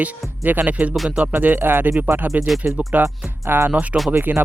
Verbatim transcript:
যেখানে ফেসবুক কিন্তু আপনাদের রিভিউ পাঠাবে যে ফেসবুকটা নষ্ট হবে কিনা